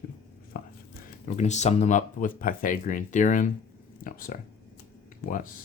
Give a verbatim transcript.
five. And we're going to sum them up with Pythagorean theorem. Oh, sorry. What?